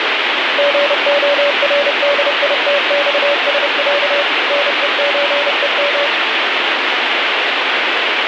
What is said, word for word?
(no speech)